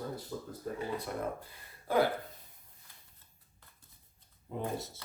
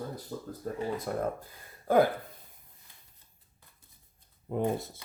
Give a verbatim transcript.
I'm going to flip this deck all inside out. All right. Well,